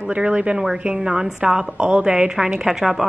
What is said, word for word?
literally been working nonstop all day trying to catch up on